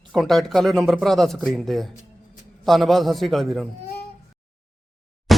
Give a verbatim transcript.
Contact ਕਰ ਲਿਓ, number ਭਰਾ ਦਾ ਸਕਰੀਨ ਤੇ ਹੈ। ਧੰਨਵਾਦ, ਸਤਿ ਸ਼੍ਰੀ ਅਕਾਲ ਵੀਰਾਂ ਨੂੰ।